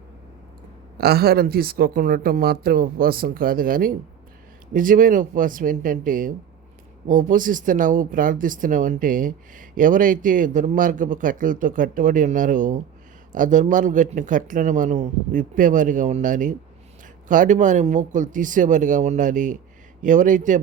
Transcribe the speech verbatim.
ఆహారం తీసుకోకుండా ఉండటం మాత్రం ఉపవాసం కాదు. కానీ నిజమైన ఉపవాసం ఏంటంటే, ఉపవసిస్తున్నావు, ప్రార్థిస్తున్నావు అంటే ఎవరైతే దుర్మార్గపు కట్టలతో కట్టబడి ఉన్నారో ఆ దుర్మార్గం కట్టిన కట్టలను మనం విప్పేవారిగా ఉండాలి. కాడిమాని మూకులు తీసేవారిగా ఉండాలి. ఎవరైతే